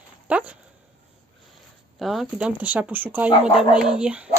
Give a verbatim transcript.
Так? Так, йдемо ще пошукаємо, де в неї є.